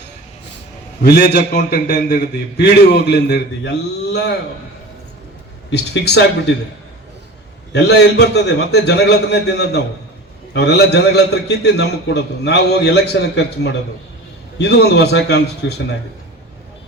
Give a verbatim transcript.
Village accountant ಅಂತ ಹಿಡಿದು P D ಹೋಗ್ಲಿಂದ ಹಿಡಿದು ಎಲ್ಲ ಇಷ್ಟು ಫಿಕ್ಸ್ ಆಗ್ಬಿಟ್ಟಿದೆ. ಎಲ್ಲ ಎಲ್ಲಿ ಬರ್ತದೆ? ಮತ್ತೆ ಜನಗಳ ಹತ್ರನೇ ತಿನ್ನೋದು ನಾವು. ಅವರೆಲ್ಲ ಜನಗಳ ಹತ್ರ ಕಿತ್ತಿ ನಮಗೆ ಕೊಡೋದು, ನಾವು ಹೋಗಿ ಎಲೆಕ್ಷನ್ ಖರ್ಚು ಮಾಡೋದು. ಇದು ಒಂದು ಹೊಸ ಕಾನ್ಸ್ಟಿಟ್ಯೂಷನ್ ಆಗಿದೆ.